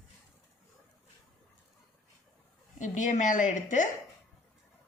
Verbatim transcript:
இப்படியே மேலே எடுத்து